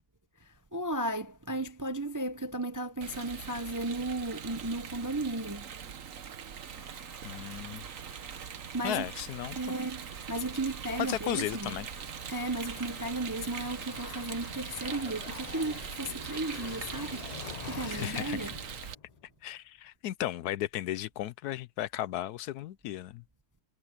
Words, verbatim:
Uai, a gente pode ver, porque eu também tava pensando em fazer no, no condomínio. Hum, Mas, é, se não, é, mas o que me pega pode ser cozido mesmo, também. é, mas o que me pega mesmo é o que eu vou fazer no terceiro dia. Porque eu queria que fosse três dias, sabe? Então, uma ideia. Então, vai depender de como que a gente vai acabar o segundo dia, né?